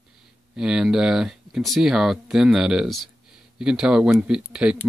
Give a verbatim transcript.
And uh, you can see how thin that is. You can tell it wouldn't be, take